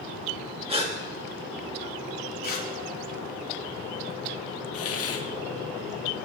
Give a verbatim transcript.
(no speech)